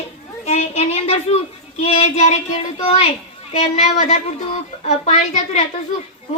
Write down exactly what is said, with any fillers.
એની અંદર શું કે જ્યારે ખેડૂતો હોય તેમને વધારે પડતું પાણી જતું રહે તો શું